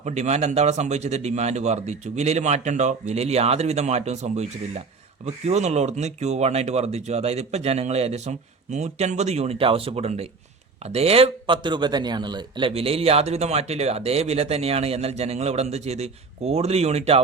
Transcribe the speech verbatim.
അപ്പോൾ ഡിമാൻഡ് എന്താ അവിടെ സംഭവിച്ചത്? ഡിമാൻഡ് വർദ്ധിച്ചു. വിലയിൽ മാറ്റമുണ്ടോ? വിലയിൽ യാതൊരുവിധ മാറ്റവും സംഭവിച്ചിട്ടില്ല. അപ്പോൾ ക്യൂ എന്നുള്ളിടത്ത് നിന്ന് ക്യൂ വൺ ആയിട്ട് വർദ്ധിച്ചു. അതായത് ഇപ്പോൾ ജനങ്ങൾ ഏകദേശം നൂറ്റൻപത് യൂണിറ്റ് ആവശ്യപ്പെടുന്നുണ്ട്. അതേ പത്ത് രൂപ തന്നെയാണുള്ളത് അല്ലേ? വിലയിൽ യാതൊരുവിധ മാറ്റമില്ല, അതേ വില തന്നെയാണ്. എന്നാൽ ജനങ്ങൾ ഇവിടെ എന്ത് ചെയ്ത് കൂടുതൽ യൂണിറ്റ്